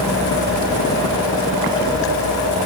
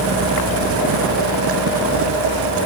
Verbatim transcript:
(no speech)